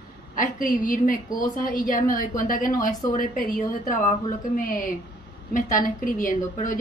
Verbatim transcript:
a escribirme cosas y ya me doy cuenta que no es sobre pedidos de trabajo lo que me, me están escribiendo. Pero yo